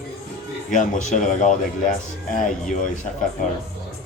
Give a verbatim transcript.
Regarde-moi ça, le regard de glace. Aïe aïe, ça fait peur.